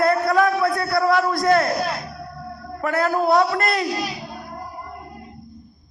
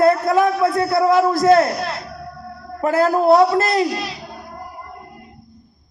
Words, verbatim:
એક કલાક પછી કરવાનું છે, પણ એનું ઓપનિંગ